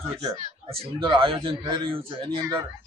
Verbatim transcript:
છે. સુંદર આયોજન થઈ રહ્યું છે. એની અંદર